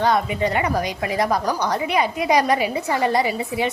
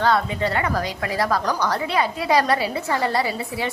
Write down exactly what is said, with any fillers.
அப்படின்றதெல்லாம் நம்ம வெயிட் பண்ணி தான் பார்க்கணும். ஆல்ரெடி அட் டைம்ல ரெண்டு சேனல்ல ரெண்டு சீரியல்ஸ்